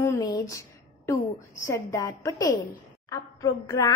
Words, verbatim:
homage to Sardar Patel. A program